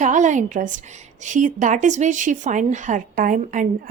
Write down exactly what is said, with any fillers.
చాలా interest. She that is where she find her time and